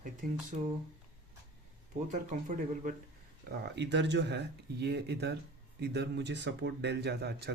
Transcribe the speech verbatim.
I think so both are comfortable, but uh, इधर जो है ये इधर इधर मुझे सपोर्ट डेल ज़्यादा अच्छा